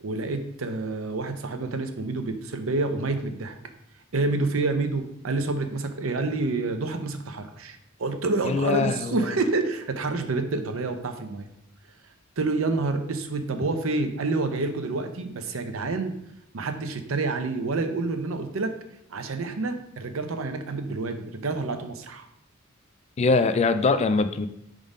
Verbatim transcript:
ولقيت آه، واحد صاحبنا تاني اسمه ميدو بيتصل بيا وميت من الضحك. ايه يا ميدو، في إيه يا ميدو؟ قال لي صبري اتمسك إيه؟ قال لي ضحى اتمسك تحرش. قلت له يا نهار يا اسود. لهوي. اتحرش ببنت ايطاليه وبتاع في الميه. قلت له يا نهار اسود، طب هو فين؟ قال لي هو جاي لكم دلوقتي، بس يا جدعان ما حدش يتريق عليه ولا يقول له ان انا قلت لك، عشان احنا الرجاله طبعا هناك قامت بالواجب، الرجاله طلعته مسرح. يا يا الدار يعني ما بت-